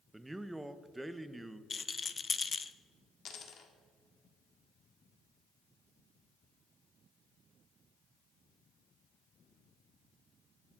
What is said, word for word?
The New York Daily News.